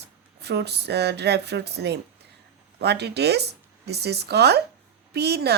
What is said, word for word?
fruits, uh, dry fruits name. What it is? This is called peanut.